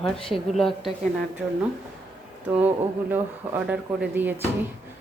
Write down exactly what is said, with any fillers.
আর সেগুলো একটা কেনার জন্য, তো ওগুলো অর্ডার করে দিয়েছি।